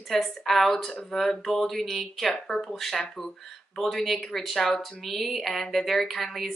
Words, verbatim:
test out the Bold Unique purple shampoo. Bold Unique reached out to me and they very kindly